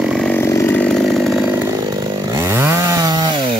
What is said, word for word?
(no speech)